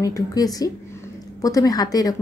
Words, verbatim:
আমি ঢুকিয়েছি। প্রথমে হাতে এরকম